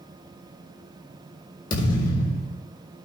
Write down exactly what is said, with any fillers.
(no speech)